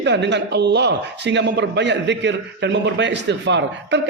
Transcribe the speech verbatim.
kita dengan Allah sehingga memperbanyak zikir dan memperbanyak istighfar.